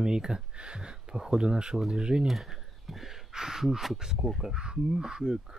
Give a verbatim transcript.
Скамейка по ходу нашего движения. Шишек сколько, шишек.